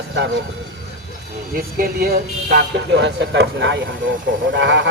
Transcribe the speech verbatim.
रोक जिसके लिए काफी जो है कठिनाई हम लोगों को हो रहा है।